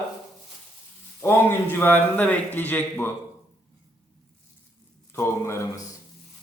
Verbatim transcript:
on gün civarında bekleyecek bu tohumlarımız.